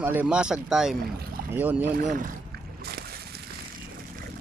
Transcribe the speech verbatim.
Alimasag time. Yun, yun, yun.